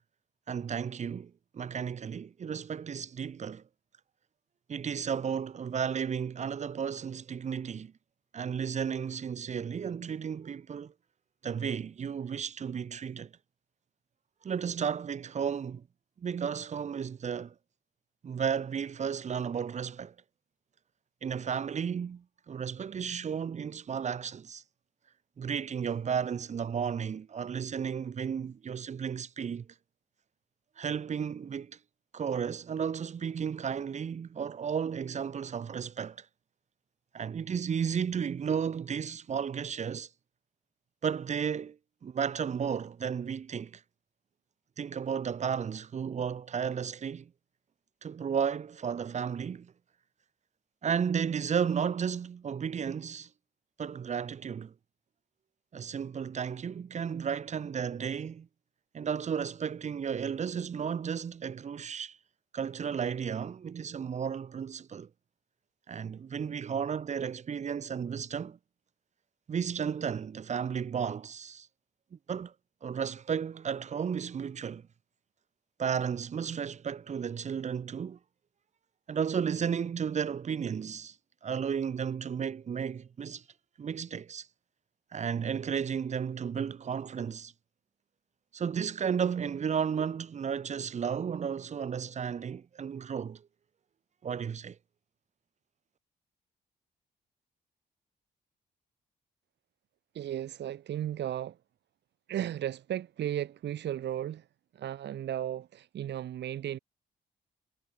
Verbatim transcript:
and thank you mechanically. Respect is deeper. It is about valuing another person's dignity and listening sincerely and treating people the way you wish to be treated. Let us start with home because home is the where we first learn about respect. In a family, respect is shown in small actions. Greeting your parents in the morning or listening when your siblings speak, helping with chorus and also speaking kindly are all examples of respect. And it is easy to ignore these small gestures, but they matter more than we think. Think about the parents who work tirelessly to provide for the family, and they deserve not just obedience but gratitude. A simple thank you can brighten their day, and also respecting your elders is not just a crucial cultural idea, it is a moral principle. And when we honor their experience and wisdom, we strengthen the family bonds. But respect at home is mutual. Parents must respect to the children too, and also listening to their opinions, allowing them to make make mis- mistakes, and encouraging them to build confidence. So this kind of environment nurtures love and also understanding and growth. What do you say? Yes, I think uh, respect play a crucial role and uh, in uh, maintaining